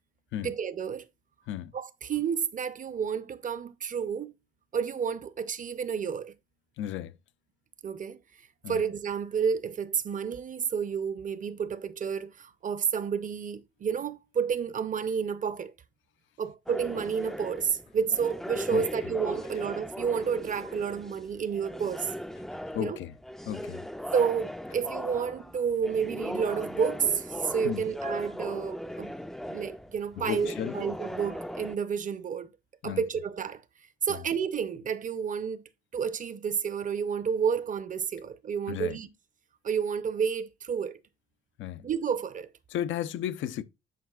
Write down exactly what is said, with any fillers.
Hmm. together Hmm. of things that you want to come true or you want to achieve in a year. Right. Okay. For Hmm. example, if it's money, so you maybe put a picture of somebody, you know, putting a money in a pocket or putting money in a purse, which so which shows that you want a lot of you want to attract a lot of money in your purse, you know. Okay. Okay. So if you want to maybe read a lot of books, so you can add uh, like you know piles and piles Bookshelf. of book in the vision board, a picture Okay. of that. So Hmm. anything that you want to achieve this year, or you want to work on this year, or you want to Right. reach, or you want to wade through it, Right. you go for it. So it has to be physical.